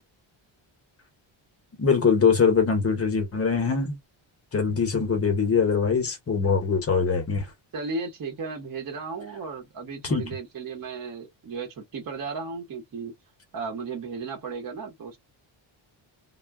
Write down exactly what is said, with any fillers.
बिल्कुल, दो सौ रुपये कंप्यूटर जी मांग रहे हैं। जल्दी से उनको दे दीजिए, अदरवाइज वो बहुत गुस्सा हो जाएंगे। चलिए ठीक है, मैं भेज रहा हूँ। और अभी थोड़ी ठीक है। देर के लिए मैं जो है छुट्टी पर जा रहा हूँ, क्योंकि अ, मुझे भेजना पड़ेगा ना, तो